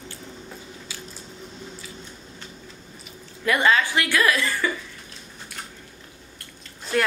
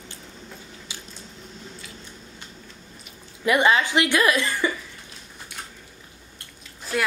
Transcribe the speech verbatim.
That's actually good.